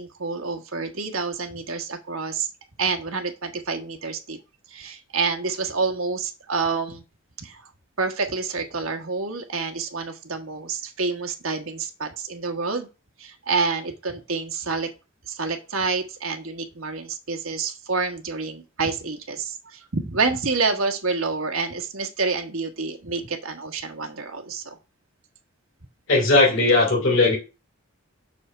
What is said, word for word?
hole over three thousand meters across and one hundred twenty-five meters deep. And this was almost um, perfectly circular hole and is one of the most famous diving spots in the world. And it contains select stalactites and unique marine species formed during ice ages when sea levels were lower, and its mystery and beauty make it an ocean wonder also. Exactly, yeah, totally agree.